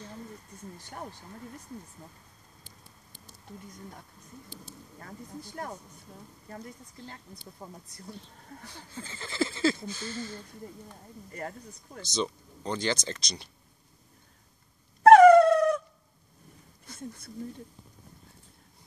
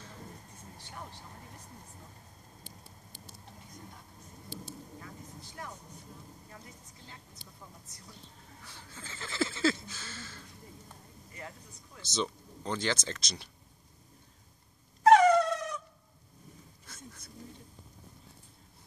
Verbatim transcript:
Die, haben, die sind schlau, schau mal, die wissen das noch. Du, die sind aggressiv. Ja, die sind schlau. Die haben sich das gemerkt, unsere Formation. Dann bilden wir jetzt wieder ihre eigenen. Ja, das ist cool. So, und jetzt Action. Die sind zu müde.